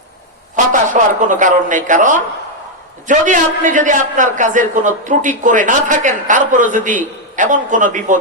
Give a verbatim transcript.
হতাশ হওয়ার কোনো কারণ নেই। কারণ যদি আপনি যদি আপনার কাজের কোনো ত্রুটি করে না থাকেন, তারপরে যদি এমন কোন বিপদ